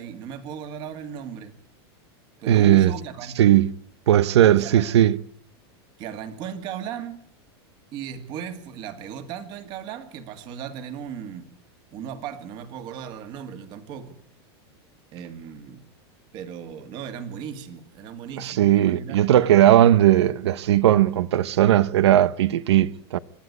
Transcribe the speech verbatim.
no me puedo acordar ahora el nombre, pero hubo un Eh, show que arrancó, sí, puede ser, que sí, arran- sí. que arrancó en Kablam y después fue- la pegó tanto en Kablam que pasó ya a tener un, uno aparte, no me puedo acordar ahora el nombre, yo tampoco. Em, pero no, eran buenísimos, eran buenísimos. Sí, y Eran, otra que daban de, de así con, con personas era Piti Pit.